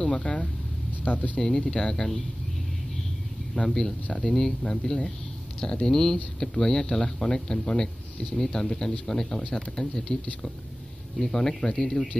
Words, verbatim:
maka statusnya ini tidak akan nampil. Saat ini nampil ya. Saat ini keduanya adalah connect dan connect. Di sini tampilkan disconnect. Kalau saya tekan jadi disconnect. Ini connect berarti itu